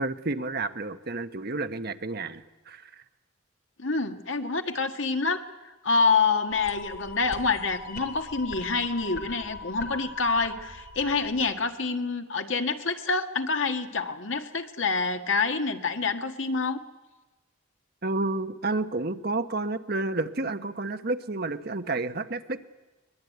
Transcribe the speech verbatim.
phim ở rạp được, cho nên chủ yếu là nghe nhạc ở nhà. Ừ, em cũng thích đi coi phim lắm. Ờ, mà dạo gần đây ở ngoài rạp cũng không có phim gì hay nhiều, cho nên em cũng không có đi coi. Em hay ở nhà coi phim ở trên Netflix á. Anh có hay chọn Netflix là cái nền tảng để anh coi phim không? Um, anh cũng có coi Netflix, đợt trước anh có coi Netflix nhưng mà đợt trước anh cày hết Netflix